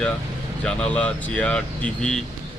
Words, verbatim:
জানালা, chair, TV